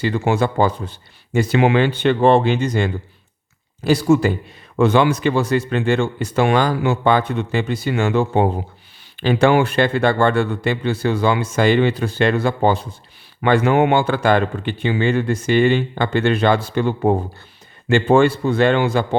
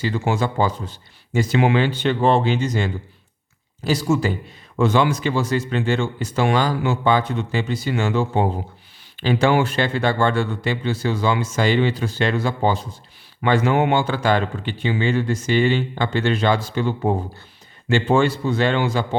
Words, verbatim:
sido com os apóstolos. Neste momento chegou alguém dizendo: escutem, os homens que vocês prenderam estão lá no pátio do templo ensinando ao povo. Então o chefe da guarda do templo e os seus homens saíram e trouxeram os apóstolos, mas não o maltrataram, porque tinham medo de serem apedrejados pelo povo. Depois puseram os apóstolos